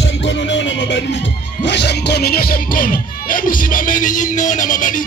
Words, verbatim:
Mkono naona mabadiliko. Nyosha mkono, nyosha mkono. Hebu simameni nyinyi mnaona mabadiliko.